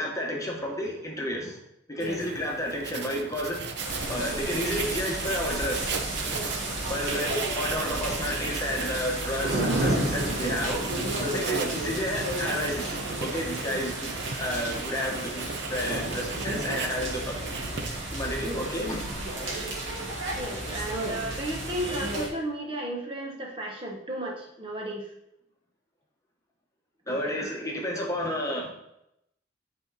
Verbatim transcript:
grab the attention from the interviewers. We can easily grab the attention by because uh, they can easily judge by our dress. By the way, point out the personalities and uh, dress and we have. So they can easily analyze. Okay, this guy is uh, good at the resistance and has the humanity. Okay. And uh, do you think uh, social media influenced the fashion too much nowadays? Nowadays, it depends upon. Uh,